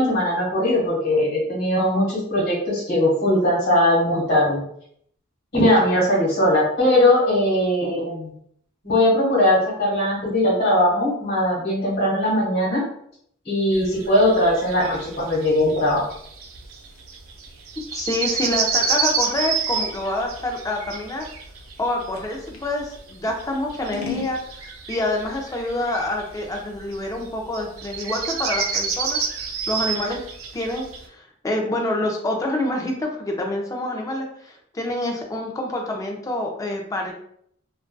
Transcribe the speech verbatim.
semana no he podido porque he tenido muchos proyectos y llego full cansada muy tarde. Y me da miedo salir sola, pero eh, voy a procurar sacarla antes de ir al trabajo, más bien temprano en la mañana, y si puedo otra vez en la noche cuando llegue al trabajo. Sí, si la sacas a correr, como que vas a, a caminar o a correr, si puedes, gasta mucha energía y además eso ayuda a que, a que se libere un poco de estrés. Igual que para las personas, los animales tienen, eh, bueno, los otros animalistas, porque también somos animales, tienen ese- un comportamiento eh, parecido